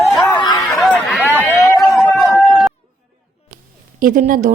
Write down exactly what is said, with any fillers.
ಇದನ್ನ